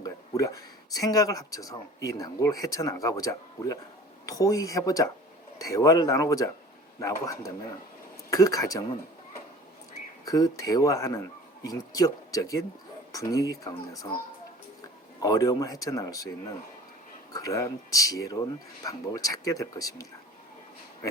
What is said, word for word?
거예요. 우리가 생각을 합쳐서 이 난국을 헤쳐나가보자, 우리가 토의해보자, 대화를 나눠보자 라고 한다면 그 과정은 그 대화하는 인격적인 분위기 가운데서 어려움을 헤쳐나갈 수 있는 그러한 지혜로운 방법을 찾게 될 것입니다.